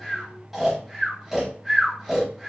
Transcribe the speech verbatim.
(no speech)